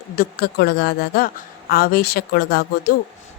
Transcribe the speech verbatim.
ದುಃಖಕ್ಕೊಳಗಾದಾಗ ಆವೇಶಕ್ಕೊಳಗಾಗೋದು